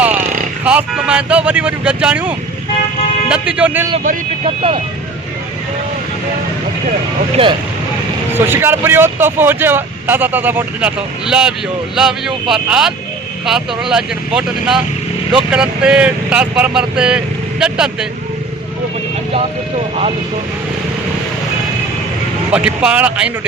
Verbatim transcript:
ख़ास नुमाइंदो worry worry गजाणियूं नतीजो निल worry पिकहत्तर okay so Shikarpuri तोहफ़ो हुजे ताज़ा ताज़ा वोट ॾिना अथव love you love you for all ख़ासि तौर लाइ जिन वोट ॾिना रोकड़नि ते ट्रांसफार्मर ते चटनि ते उहो अंजाम ॾिसो हाल ॾिसो बाक़ी पाण आईनो